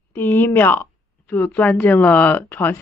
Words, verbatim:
第一秒就钻进了床下